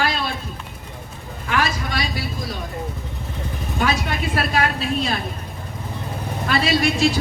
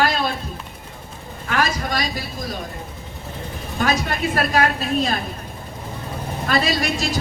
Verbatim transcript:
और थी, आज हवाएं बिल्कुल और है। भाजपा की सरकार नहीं आई। अनिल विज